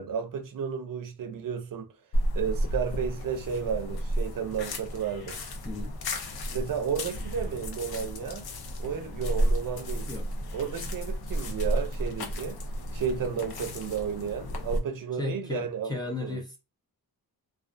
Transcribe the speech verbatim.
Al Pacino'nun bu işte biliyorsun e, Scarface'le şey vardır, şeytanın avukatı vardır. Hı hı. Mesela oradaki de benim olan ya, o herif yok, o olan değil. Yok. Oradaki herif kimdi ya, şeydeki, şeytanın avukatında oynayan? Al Pacino şey, değil Ke- yani. Keanu Reeves.